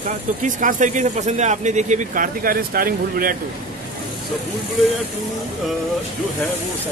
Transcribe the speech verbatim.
तो किस खास तरीके से पसंद है? आपने देखी अभी कार्तिक आर्यन स्टारिंग भूल भुलैया टू। तो भूल भुलैया टू जो है वो